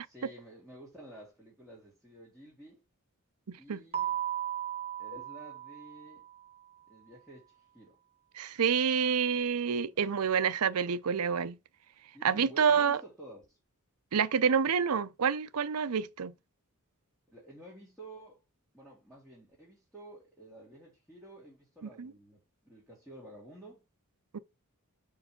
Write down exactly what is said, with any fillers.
Sí, me, me gustan las películas de estudio Gilby. Y es la de El viaje de Chihiro. Sí, es muy buena esa película igual. Sí, ¿Has están buenas. No he visto visto todas. las que te nombré? No. ¿Cuál, cuál no has visto? La- eh, No he visto, bueno, más bien, he visto eh, la del viaje de Chihiro, he visto la Ujú. del el Castillo del Vagabundo